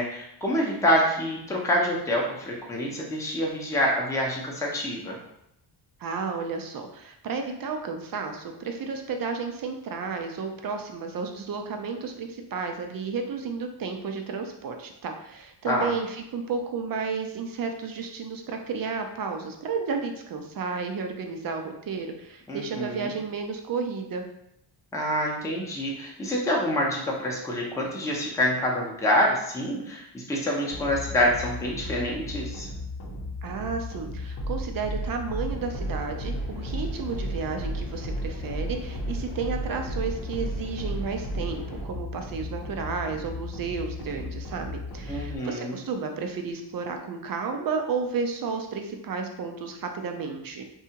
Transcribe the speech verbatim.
Como evitar que trocar de hotel com frequência deixe a, vigia- a viagem cansativa? Ah, olha só. Para evitar o cansaço, prefiro hospedagens centrais ou próximas aos deslocamentos principais, ali reduzindo o tempo de transporte, tá? Também Tá. fica um pouco mais em certos destinos para criar pausas, para ali descansar e reorganizar o roteiro, deixando a viagem Uhum. menos corrida. Ah, entendi. E você tem alguma dica para escolher quantos dias ficar em cada lugar, assim? Especialmente quando as cidades são bem diferentes? Ah, sim. Considere o tamanho da cidade, o ritmo de viagem que você prefere e se tem atrações que exigem mais tempo, como passeios naturais ou museus grandes, sabe? Você Uhum. costuma preferir explorar com calma ou ver só os principais pontos rapidamente?